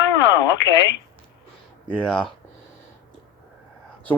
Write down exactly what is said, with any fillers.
Oh, okay. Yeah. So